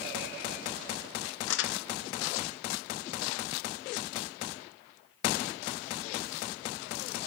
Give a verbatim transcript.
(no speech)